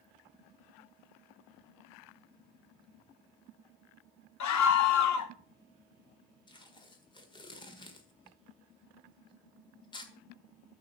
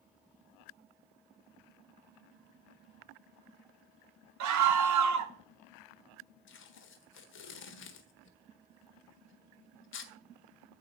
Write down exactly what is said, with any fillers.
(no speech)